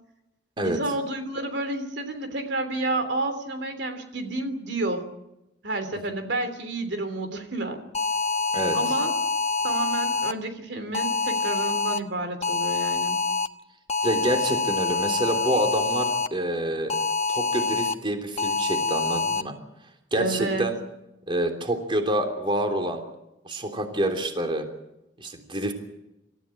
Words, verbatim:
Evet. İnsan o duyguları böyle hissedince tekrar bir ya aa sinemaya gelmiş gideyim diyor her seferinde. Belki iyidir umuduyla. Evet. Ama tamamen önceki filmin tekrarından ibaret oluyor yani. Ya gerçekten öyle. Mesela bu adamlar e, Tokyo Drift diye bir film çekti, anladın mı? Evet. Gerçekten e, Tokyo'da var olan sokak yarışları, işte drift